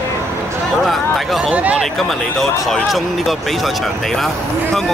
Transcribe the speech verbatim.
好啦，大家好，我哋今日嚟到台中呢個比賽場地啦，香港